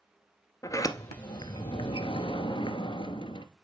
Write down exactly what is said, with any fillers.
(no speech)